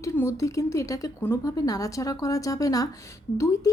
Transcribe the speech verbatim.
এর মধ্যে কিন্তু এটাকে কোনোভাবে নাড়াচাড়া করা যাবে না। দুই তিন